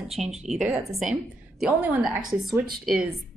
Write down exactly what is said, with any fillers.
changed either. That's the same. The only one that actually switched is